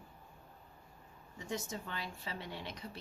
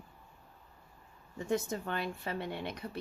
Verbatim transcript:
that this divine feminine, it could be